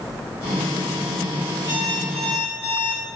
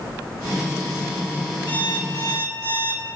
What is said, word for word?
(no speech)